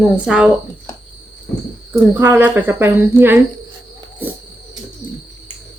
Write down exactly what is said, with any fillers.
โมงเช้ากึ่งข้าวแล้วก็จะไปเฮียน